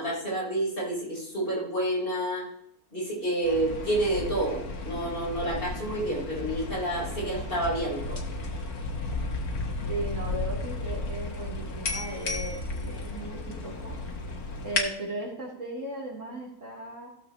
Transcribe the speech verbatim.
darse la risa, dice que es súper buena, dice que tiene de todo. No, no, no la cacho muy bien, pero mi hija la, sé que la estaba viendo. Sí, no, debo decir que es buenísima, eh, eh, pero esta serie además está